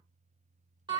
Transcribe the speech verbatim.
(no speech)